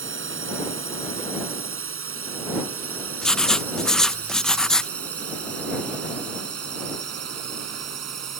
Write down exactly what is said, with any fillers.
(no speech)